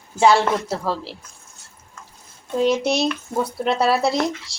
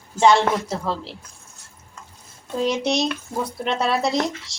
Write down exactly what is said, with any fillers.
জাল করতে হবে। তো এতেই বস্তুটা তাড়াতাড়ি